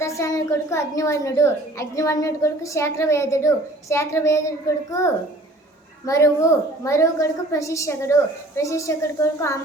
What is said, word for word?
దశరథుని కొడుకు అగ్నివర్ణుడు, అగ్నివర్ణుడి కొడుకు శేఖరవేదుడు, శేఖరవేదుడి కొడుకు మరువు, మరువు కొడుకు ప్రశిక్షకుడు, ప్రశిక్షకుడి కొడుకు